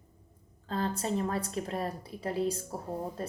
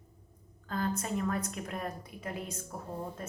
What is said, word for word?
Це німецький бренд італійського